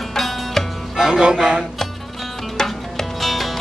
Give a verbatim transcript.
Congo man.